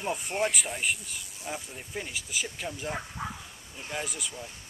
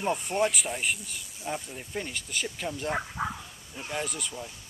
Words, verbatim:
Off flight stations, after they're finished, the ship comes up and it goes this way.